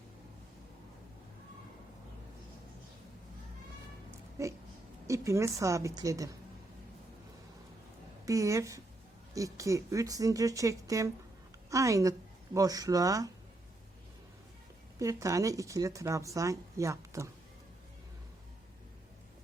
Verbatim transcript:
Ve ipimi sabitledim. bir iki üç zincir çektim. Aynı boşluğa bir tane ikili trabzan yaptım.